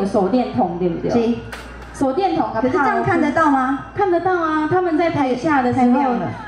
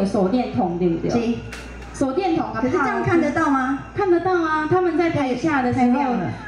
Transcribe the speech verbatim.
手电筒对不对？手电筒啊，可是这样看得到吗？看得到啊，他们在台下的时候。